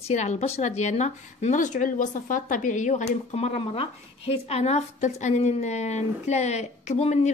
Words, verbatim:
تاثير على البشره ديالنا. نرجعوا للوصفات الطبيعيه وغادي نبقى مره مره، حيت انا فضلت انني نطلبوا مني